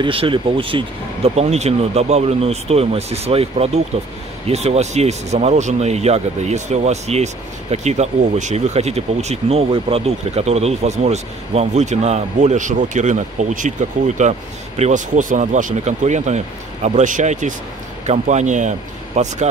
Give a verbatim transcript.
Решили получить дополнительную добавленную стоимость из своих продуктов. Если у вас есть замороженные ягоды, если у вас есть какие-то овощи, и вы хотите получить новые продукты, которые дадут возможность вам выйти на более широкий рынок, получить какое-то превосходство над вашими конкурентами, обращайтесь. Компания подскажет.